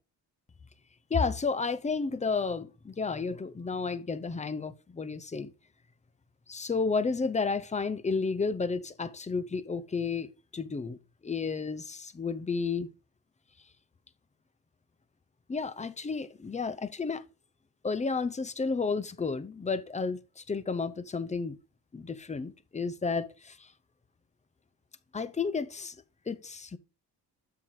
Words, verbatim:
Yeah, so I think the yeah, you to, now I get the hang of what you're saying. So what is it that I find illegal but it's absolutely okay to do is would be yeah, actually yeah, actually my early answer still holds good, but I'll still come up with something different is that I think it's it's